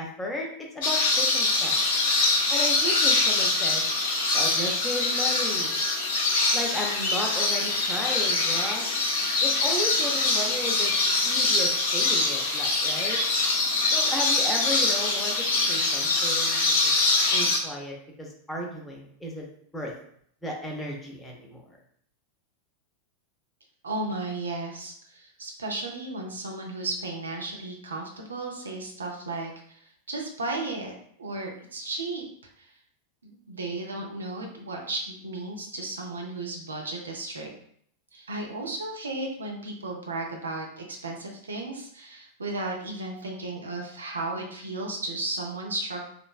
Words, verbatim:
effort, it's about taking steps. And I hate when someone says, I'll just save money. Like I'm not already trying, bruh. If only saving money was as easy as saying it, like, right? So have you ever, you know, wanted to say something but just stay quiet because arguing isn't worth the energy anymore? Oh my, yes. Especially when someone who's financially comfortable says stuff like, just buy it or it's cheap. They don't know what cheap means to someone whose budget is strict. I also hate when people brag about expensive things without even thinking of how it feels to someone struck